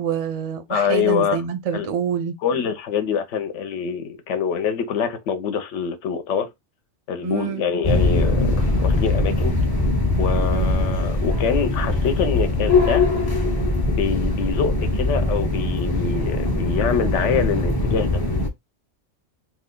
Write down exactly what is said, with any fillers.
و وأحيانًا زي أيوه، ما أنت ال بتقول كل الحاجات دي بقى كان ال كانوا الناس دي كلّها كانت موجودة في ال في المؤتمر، الbooth إمم. يعني يعني واخدين أماكن و وكان حسّيت إن كان ده بي بيزُق كده أو بي بي بيعمل دعاية للاتجاه ده.